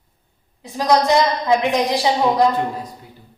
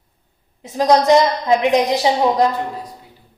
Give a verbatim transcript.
इसमें कौन सा हाइब्रिडाइजेशन होगा?